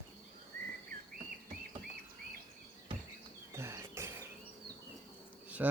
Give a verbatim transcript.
Так.